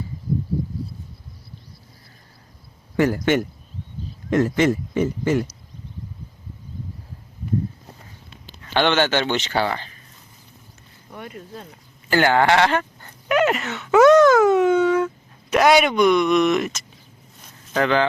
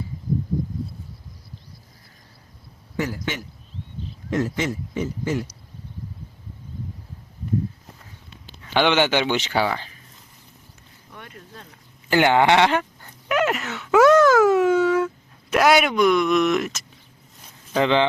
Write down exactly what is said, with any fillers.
Pele, pele. Pele, pele, pele, પele. હાલો બધા તરબૂચ ખાવા. એલા તરબૂચ.